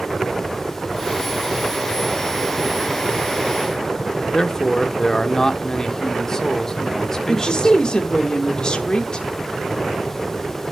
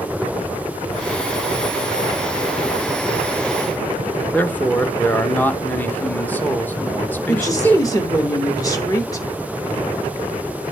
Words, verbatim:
Therefore, there are not many human souls in one species. Would you say he's a brilliant discreet?